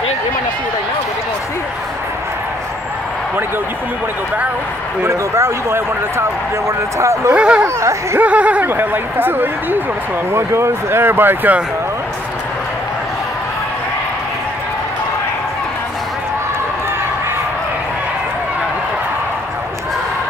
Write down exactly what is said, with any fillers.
They, they might not see it right now, but they're gonna see it. Wanna go? You feel me? Wanna go viral? Yeah. Wanna go viral? You gonna have one of the top, one of the top. Little, you gonna have like five million views on this one. One goes, everybody can. Uh-huh.